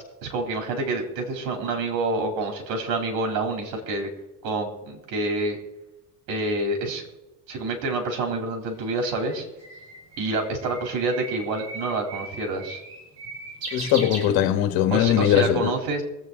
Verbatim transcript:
Es como que imagínate que te haces un un amigo, o como si fueras un amigo en la uni, ¿sabes? Que, como, que eh, es, se convierte en una persona muy importante en tu vida, ¿sabes? Y la- está la posibilidad de que igual no la conocieras. Eso tampoco importaría mucho, Pero más si, en mi si la caso. conoces,